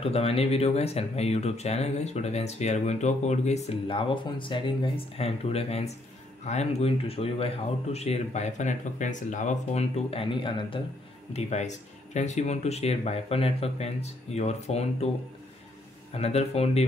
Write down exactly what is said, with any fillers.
to the my new video guys and my YouTube channel guys. Today friends we are going to talk about guys Lava phone setting guys, and today friends I am going to show you guys how to share Wi-Fi network friends Lava phone to any another device. Friends, you want to share Wi-Fi network friends your phone to another phone device.